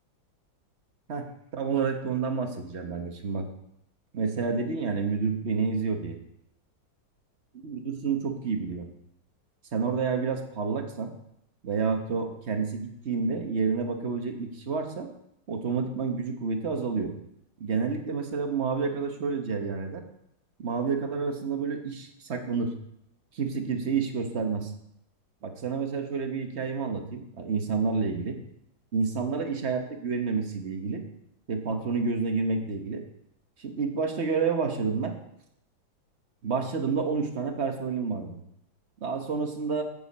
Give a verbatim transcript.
Heh, tam olarak da ondan bahsedeceğim ben de şimdi bak. Mesela dedin ya hani müdür beni eziyor diye. Müdür şunu çok iyi biliyor. Sen orada eğer biraz parlaksan veyahut da o kendisi gittiğinde yerine bakabilecek bir kişi varsa otomatikman gücü kuvveti azalıyor. Genellikle mesela bu mavi yakalar şöyle cereyan eder. Mavi yakalar arasında böyle iş saklanır. Kimse kimseye iş göstermez. Bak sana mesela şöyle bir hikayemi anlatayım. Yani insanlarla ilgili. İnsanlara iş hayatta güvenmemesiyle ilgili ve patronun gözüne girmekle ilgili. Şimdi ilk başta göreve başladım ben. Başladığımda on üç tane personelim vardı. Daha sonrasında